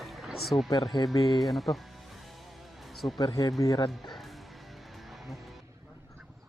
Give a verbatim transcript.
Super heavy ano to, super heavy rod.